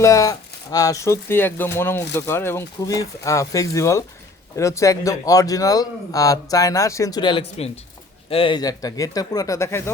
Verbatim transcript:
সত্যি একদম মনোমুগ্ধকর এবং খুবই ফ্লেক্সিবল। এটা হচ্ছে একদম original China century Alex print. এই যে একটা গেটটা পুরোটা দেখাই দাও।